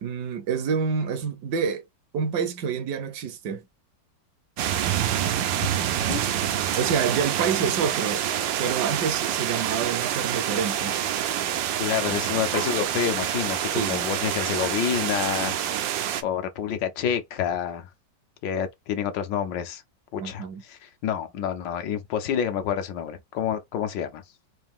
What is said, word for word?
Mm, es de un, es un- de un país que hoy en día no existe. O sea, ya el país es otro, pero antes se llamaba de una forma diferente. Claro, es un país europeo, imagino, así como Sí. Bosnia y Herzegovina o República Checa, que tienen otros nombres. Pucha. Ajá. No, no, no, imposible que me acuerde su nombre. ¿Cómo, cómo se llama?